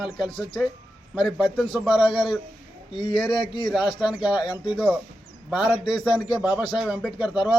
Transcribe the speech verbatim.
కలిసి వచ్చాయి. మరి బత్తిన సుబ్బారావు గారు ఈ ఏరియాకి రాష్ట్రానికి ఎంత ఇదో భారతదేశానికే బాబాసాహెబ్ అంబేద్కర్ తర్వాత